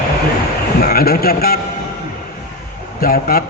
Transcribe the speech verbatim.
Nah, ada Cokak. Cokak